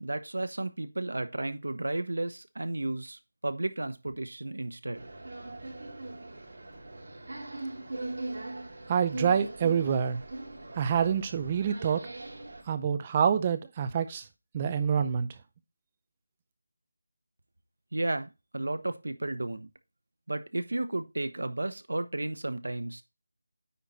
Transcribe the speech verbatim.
That's why some people are trying to drive less and use public transportation instead. I drive everywhere. I hadn't really thought about how that affects the environment. Yeah, a lot of people don't. But if you could take a bus or train sometimes,